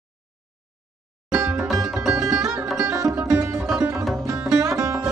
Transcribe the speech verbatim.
(no speech)